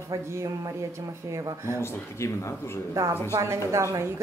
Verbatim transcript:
Вадим, Мария Тимофеева. Ну, такие имена тоже. Да, буквально недавно Игорь